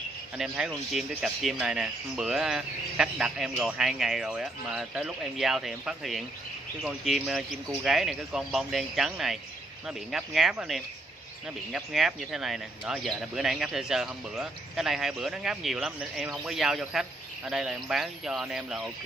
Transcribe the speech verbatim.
Anh em thấy con chim, cái cặp chim này nè, bữa khách đặt em rồi hai ngày rồi á, mà tới lúc em giao thì em phát hiện cái con chim chim cu gáy này, cái con bông đen trắng này nó bị ngáp ngáp anh em, nó bị ngáp ngáp như thế này nè. Đó, giờ là bữa nay ngáp sơ sơ, hôm bữa cái này hai bữa nó ngáp nhiều lắm nên em không có giao cho khách. Ở đây là em bán cho anh em là ok.